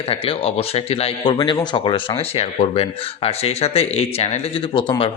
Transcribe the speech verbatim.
থাকলে অবশ্যই একটি লাইক করবেন এবং সকলের সঙ্গে শেয়ার করবেন। আর সেই সাথে এই চ্যানেলে যদি প্রথমবার